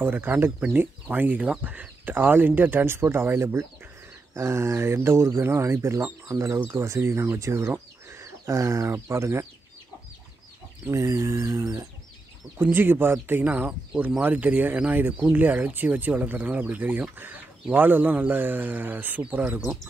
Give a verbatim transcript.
அவரை காண்டாக்ட் பண்ணி வாங்கிக்கலாம். All India transport available. எந்த ஊருக்கு வேணாலும் அனுப்பிடலாம், அந்த அளவுக்கு வசதி நாங்கள் வச்சுருக்கிறோம். பாருங்கள், குஞ்சிக்கு பார்த்திங்கன்னா ஒரு மாதிரி தெரியும், ஏன்னா இது கூண்டிலே அழைச்சி வச்சு வளர்த்துறதுனால அப்படி தெரியும். வாலெல்லாம் நல்ல சூப்பராக இருக்கும்.